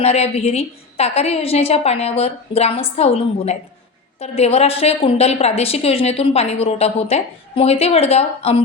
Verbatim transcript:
होणाऱ्या विहिरी ताकारी योजनेच्या पाण्यावर ग्रामस्थ अवलंबून आहेत, तर देवराष्ट्रीय कुंडल प्रादेशिक योजनेतून पाणी पुरवठा होत आहे। मोहिते वडगाव